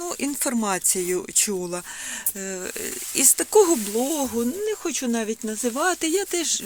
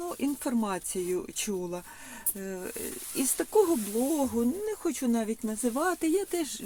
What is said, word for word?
інформацію чула. Із такого блогу, не хочу навіть називати, я теж